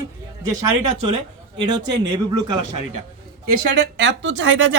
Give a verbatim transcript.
যে শাড়িটা চলে এটা হচ্ছে নেভি ব্লু কালার শাড়িটা। এই শাড়ির এত চাহিদা যে